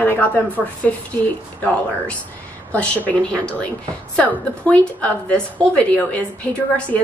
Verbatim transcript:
and I got them for fifty dollars plus shipping and handling. So the point of this whole video is Pedro Garcia